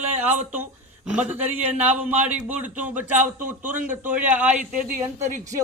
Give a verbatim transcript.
આવતું મધદરિયે નાવ માડી બુડતું બચાવતું તુરંગ તોડ્યા આઈ તેદી અંતરિક્ષ